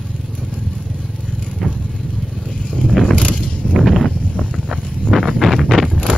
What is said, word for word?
(no speech)